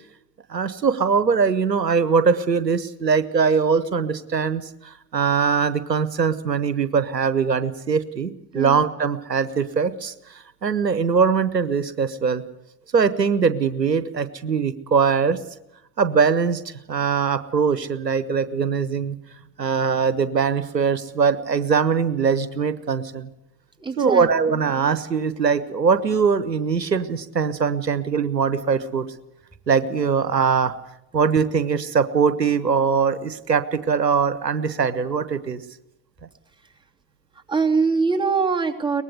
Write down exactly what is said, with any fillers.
Uh, so, however, I, you know, I what I feel is like I also understands uh, the concerns many people have regarding safety, Hmm. long-term health effects, and environmental risk as well. So, I think the debate actually requires a balanced uh, approach, like recognizing uh, the benefits while examining legitimate concern. So, what I Exactly. want to ask you is like, what your initial stance on genetically modified foods? Like, you, uh, what do you think? It's supportive or skeptical or undecided? What it is? Um, you know, I got